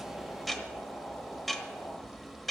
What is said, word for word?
(no speech)